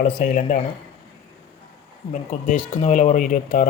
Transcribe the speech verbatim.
ആൾ സൈലൻ്റാണ്. എനിക്ക് ഉദ്ദേശിക്കുന്ന വില വെറും ഇരുപത്താറ്